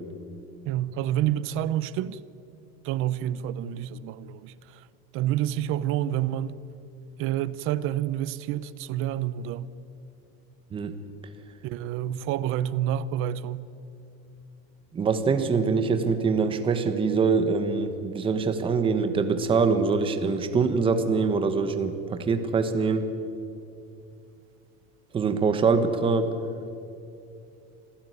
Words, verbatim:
Ja, also wenn die Bezahlung stimmt, dann auf jeden Fall, dann würde ich das machen, glaube ich. Dann würde es sich auch lohnen, wenn man äh, Zeit darin investiert, zu lernen oder Hm. äh, Vorbereitung, Nachbereitung. Was denkst du denn, wenn ich jetzt mit dem dann spreche, wie soll, ähm, wie soll ich das angehen mit der Bezahlung? Soll ich einen Stundensatz nehmen oder soll ich einen Paketpreis nehmen? Also einen Pauschalbetrag?